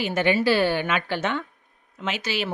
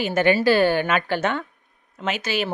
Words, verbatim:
இந்த ரெண்டு நாட்கள் தான் மைத்ரேய